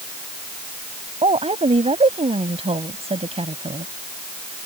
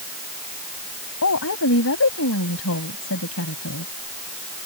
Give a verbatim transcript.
"Oh, I believe everything I am told," said the Caterpillar.